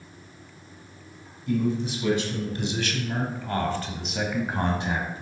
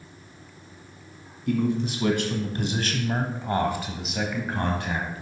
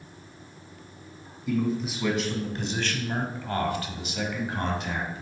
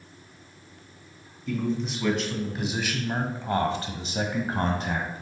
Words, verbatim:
He moved the switch from the position marked off to the second contact.